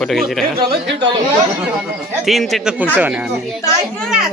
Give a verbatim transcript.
photo खिचिरहेको तीन चेट त पुग्छ भने हामी